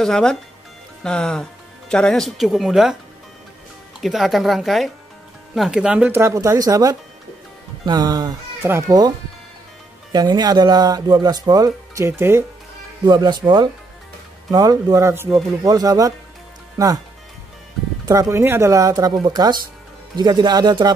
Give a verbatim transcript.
Sahabat, nah caranya cukup mudah. Kita akan rangkai. Nah, kita ambil trafo tadi, sahabat. Nah, trafo yang ini adalah dua belas volt C T, dua belas volt, nol dua ratus dua puluh volt, sahabat. Nah, trafo ini adalah trafo bekas. Jika tidak ada trafo